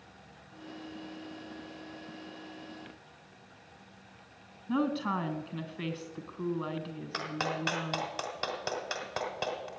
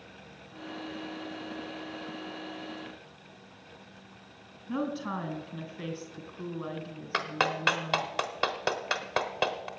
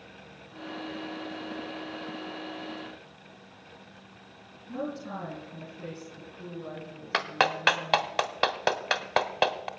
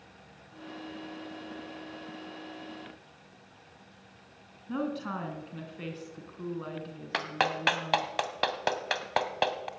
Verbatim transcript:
No time can efface the cruel ideas of a man's own.